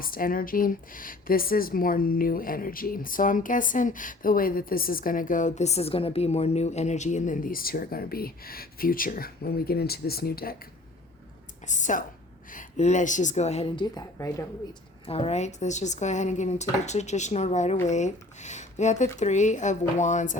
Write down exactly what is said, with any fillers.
energy. This is more new energy. So I'm guessing the way that this is going to go, this is going to be more new energy, and then these two are going to be future when we get into this new deck. So let's just go ahead and do that, right? Don't wait. All right, let's just go ahead and get into the traditional right away. We have the Three of Wands.